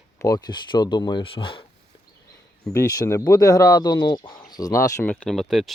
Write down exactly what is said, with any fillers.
Поки що думаю, що більше не буде граду, ну з нашими кліматичними